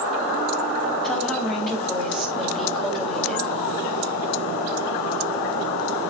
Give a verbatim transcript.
Tell how range of voice would be cultivated.